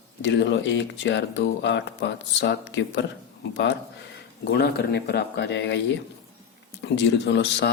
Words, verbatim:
zero दशमलव एक चार दो आठ पाँच सात के ऊपर बार गुणा करने पर आपका आ जाएगा ये जीरो दशमलव सात